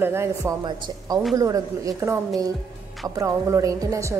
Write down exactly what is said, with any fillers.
தான் இது ஃபார்ம் ஆச்சு. அவங்களோட எக்கனாமி அப்புறம் அவங்களோட இன்டர்நேஷ்னல்